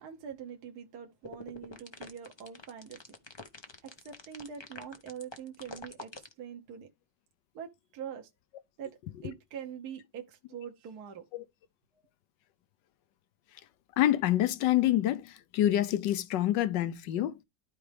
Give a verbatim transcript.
uncertainty without falling into fear or fantasy, accepting that not everything can be explained today, but trust that it can be explored tomorrow. And understanding that curiosity is stronger than fear,